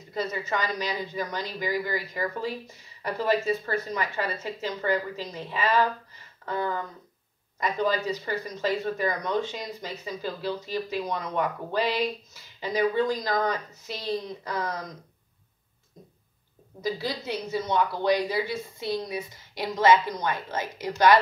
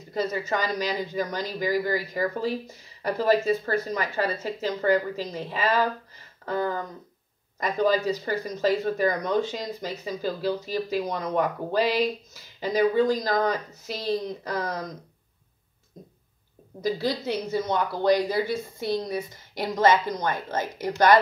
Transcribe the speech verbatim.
because they're trying to manage their money very, very carefully. I feel like this person might try to take them for everything they have. Um, I feel like this person plays with their emotions, makes them feel guilty if they want to walk away. And they're really not seeing um, the good things and walk away. They're just seeing this in black and white. Like, if I